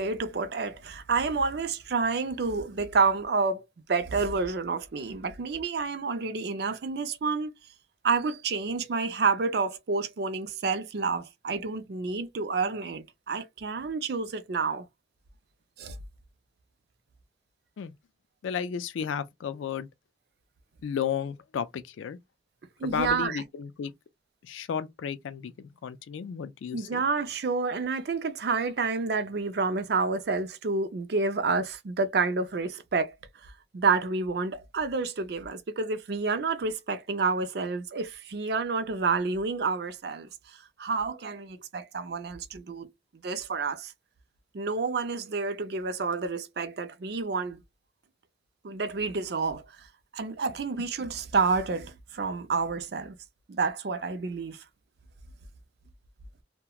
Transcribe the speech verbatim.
way to put it. I am always trying to become a better version of me, but maybe I am already enough in this one. I would change my habit of postponing self love. I don't need to earn it, I can choose it now. Hmm. Well, I guess we have covered long topic here. Yeah, Probably we can take a short break and we can continue. What do you say? yeah, sure. And I think it's high time that we promise ourselves to give us the kind of respect that we want others to give us. Because if we are not respecting ourselves, if we are not valuing ourselves, how can we expect someone else to do this for us? No one is there to give us all the respect that we want, that we deserve. And I think we should start it from ourselves. That's what I believe.